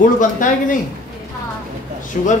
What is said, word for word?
गुड़ बनता है कि नहीं? शुगर